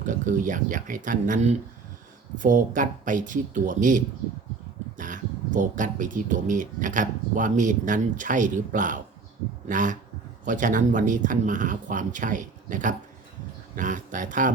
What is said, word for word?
ก็คืออยากอยากให้ท่านนั้นโฟกัสไปที่ตัวมีดนะโฟกัสไปที่ตัวมีดนะครับว่ามีดนั้นใช่หรือเปล่านะเพราะฉะนั้นวันนี้ท่านมาหาความใช่นะครับนะแต่ถ้า